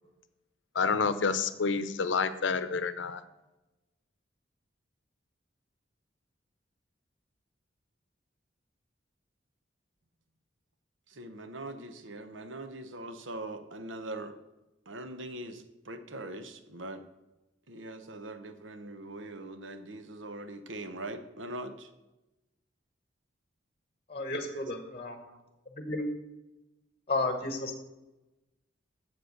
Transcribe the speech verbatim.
I don't know if y'all squeezed the life out of it or not. See, Manoj is here. Manoj is also another, I don't think he's preterish, but he has other different view that Jesus already came, right, Manoj? Uh, yes, brother. Uh, I believe uh, Jesus